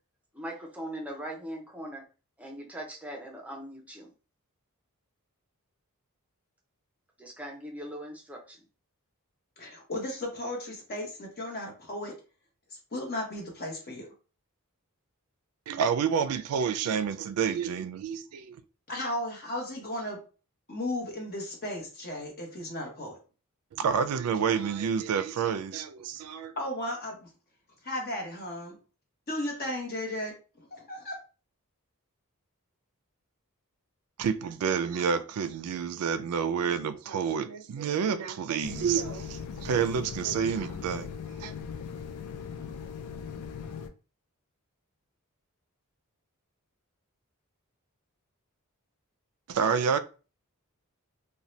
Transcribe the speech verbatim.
microphone in the right hand corner, and you touch that and it'll unmute you. Just kind of give you a little instruction. Well, this is a poetry space, and if you're not a poet, this will not be the place for you. Uh, we won't be poet shaming today, Gina. How how's he going to move in this space, Jay, if he's not a poet? Oh, I just been waiting to use that phrase. Oh, well, I, have at it, huh? Do your thing, J J. People betting me I couldn't use that nowhere in the poet. Yeah, please. Paired lips can say anything. All right, y'all